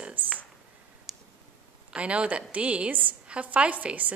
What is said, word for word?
I know that these have five faces